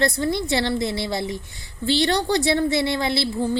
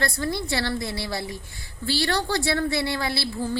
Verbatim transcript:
अश्विनी जन्म देने वाली, वीरों को जन्म देने वाली भूमि